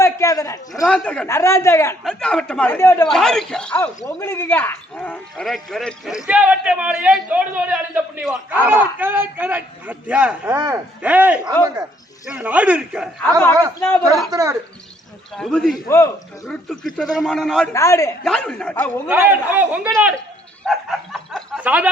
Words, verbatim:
மாலையை தோடு தோடு அழிந்த புண்ணியவான். நாடு இருக்க நாடு நாடு உங்க நாடு.